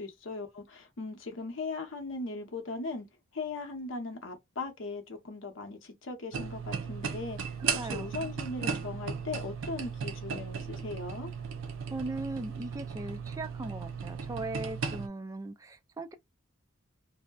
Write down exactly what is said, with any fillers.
수 있어요. 음 지금 해야 하는 일보다는 해야 한다는 압박에 쪼끔 더 많이 지쳐 계신 것 같은데 혹시 맞아요. 우선순위를 정할 때 어떤 기준을 쓰세요? 저는 이게 제일 취약한 것 같아요. 저의 좀 성격